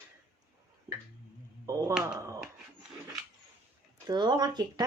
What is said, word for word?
Wow. Toma aqui, tá?